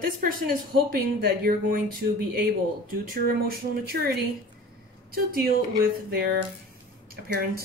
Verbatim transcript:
This person is hoping that you're going to be able, due to your emotional maturity, to deal with their apparent